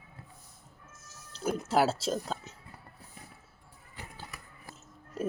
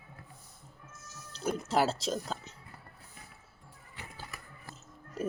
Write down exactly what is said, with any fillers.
അടച്ചു വെക്കാം.